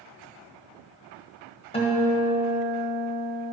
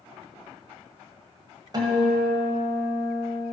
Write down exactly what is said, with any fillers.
(no speech)